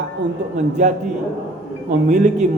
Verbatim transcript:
untuk menjadi memiliki